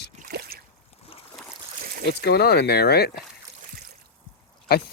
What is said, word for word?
what's going on in there, right? I